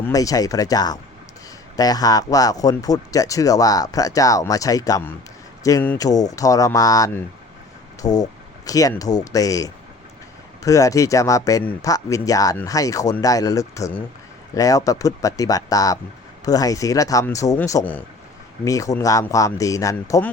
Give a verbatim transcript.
ไม่ใช่พระเจ้าแต่หากว่าคนพุทธจะเชื่อว่าพระเจ้ามาใช้กรรมจึงถูกทรมานถูกเฆี่ยนถูกเตะเพื่อที่จะมาเป็นพระวิญญาณให้คนได้ระลึกถึงแล้วประพฤติปฏิบัติตามเพื่อให้ศีลธรรมสูงส่งมีคุณงามความดีนั้นผม